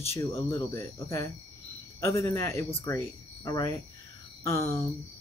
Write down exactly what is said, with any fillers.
chew a little bit, okay? Other than that, it was great, all right? Um,